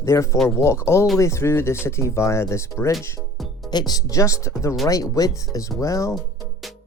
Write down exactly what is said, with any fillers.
Therefore, walk all the way through the city via this bridge. It's just the right width as well.